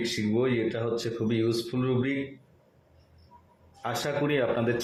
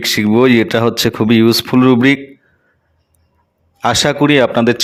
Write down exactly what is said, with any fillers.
শিখব। এটা হচ্ছে খুবই ইউজফুল রুব্রিক। আশা করি আপনাদের